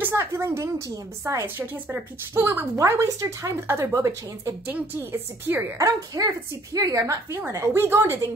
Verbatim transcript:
Just not feeling dainty, and besides, sure tastes better peach tea. Wait, wait, wait, why waste your time with other boba chains if Ding Tea is superior? I don't care if it's superior, I'm not feeling it. Are we going to Ding